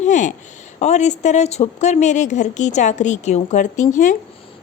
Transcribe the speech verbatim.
हैं और इस तरह छुपकर मेरे घर की चाकरी क्यों करती हैं?